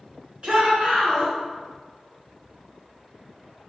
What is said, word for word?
Come on!